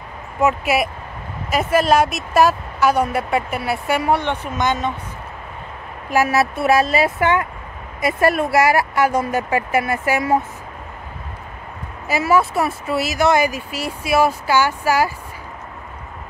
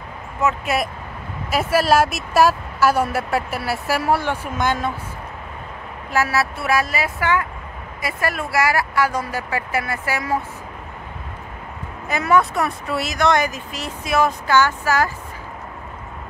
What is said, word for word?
porque es el hábitat a donde pertenecemos los humanos. La naturaleza es el lugar a donde pertenecemos. Hemos construido edificios, casas,